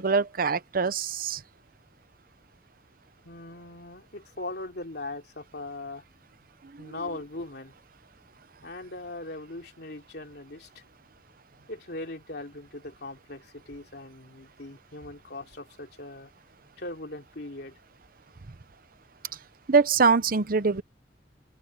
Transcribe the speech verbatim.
Regular characters. Mm, it followed the lives of a novel woman and a revolutionary journalist. It really delved into the complexities and the human cost of such a turbulent period. That sounds incredible.